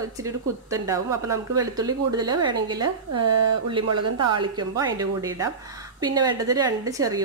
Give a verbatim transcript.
ഇച്ചിരി ഒരു കുത്തുണ്ടാവും. അപ്പം നമുക്ക് വെളുത്തുള്ളി കൂടുതൽ വേണമെങ്കിൽ ഉള്ളിമുളകും താളിക്കുമ്പോൾ അതിൻ്റെ കൂടെ ഇടാം. പിന്നെ വേണ്ടത് രണ്ട് ചെറിയ